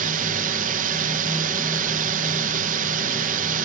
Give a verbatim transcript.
(no speech)